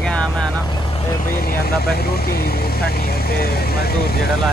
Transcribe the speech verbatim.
गया मैं ना, भाई नहीं आंदा पैसे रोटी छड़नी ते मजदूर जेह्ड़ा लाया